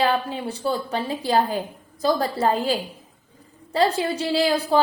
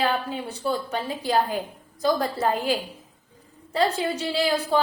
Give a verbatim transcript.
आपने मुझको उत्पन्न किया है, सो बतलाइए। तब शिव जी ने उसको